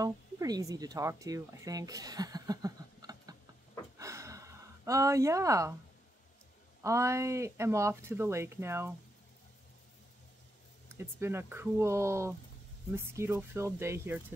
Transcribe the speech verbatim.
I'm pretty easy to talk to, I think. uh, yeah. I am off to the lake now. It's been a cool, mosquito-filled day here today.